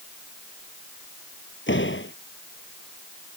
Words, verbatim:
(no speech)